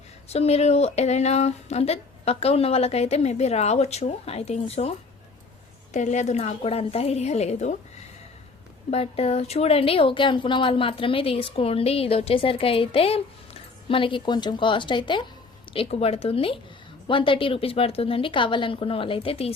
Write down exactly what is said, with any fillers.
So మీరు ఏదైనా అంటే పక్క ఉన్న వాళ్ళకైతే మేబీ రావచ్చు, ఐ థింక్ సో, తెలియదు, నాకు కూడా అంత ఐడియా లేదు. బట్ చూడండి, ఓకే అనుకున్న వాళ్ళు మాత్రమే తీసుకోండి. ఇది వచ్చేసరికి అయితే మనకి కొంచెం కాస్ట్ అయితే ఎక్కువ పడుతుంది, వన్ థర్టీ రూపీస్ పడుతుందండి. కావాలనుకున్న వాళ్ళైతే తీసుకోండి.